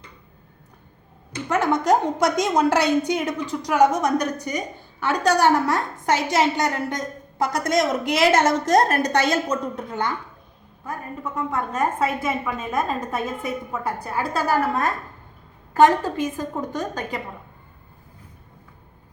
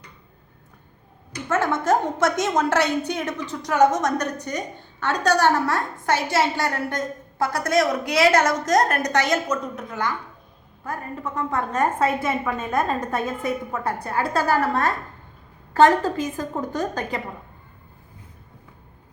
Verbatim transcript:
இப்போ நமக்கு முப்பத்தி ஒன்றரை இன்ச்சு இடுப்பு சுற்றளவு வந்துருச்சு. அடுத்ததாக நம்ம சைட் ஜாயிண்ட்டில் ரெண்டு பக்கத்துலேயே ஒரு கேட் அளவுக்கு ரெண்டு தையல் போட்டு விட்டுடலாம். இப்போ ரெண்டு பக்கம் பாருங்கள், சைட் ஜாயிண்ட் பண்ணையில் ரெண்டு தையல் சேர்த்து போட்டாச்சு. அடுத்ததாக நம்ம கழுத்து பீஸு கொடுத்து தைக்க போகிறோம்.